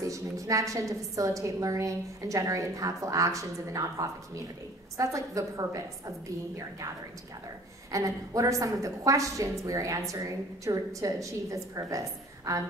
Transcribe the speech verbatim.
and connection to facilitate learning and generate impactful actions in the nonprofit community. So that's like the purpose of being here and gathering together. And then what are some of the questions we are answering to, to achieve this purpose? Um,